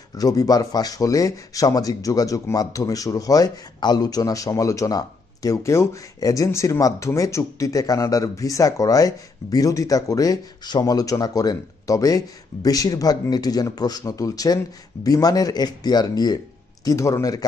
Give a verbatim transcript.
রবিবার ফাঁস হলে সামাজিক যোগাযোগ মাধ্যমে শুরু হয় আলোচনা সমালোচনা। কেউ কেউ এজেন্সির মাধ্যমে চুক্তিতে কানাডার ভিসা করায় বিরোধিতা করে সমালোচনা করেন। তবে বেশিরভাগ নেটিজেন প্রশ্ন তুলছেন বিমানের এখতিয়ার নিয়ে। কী ধরনের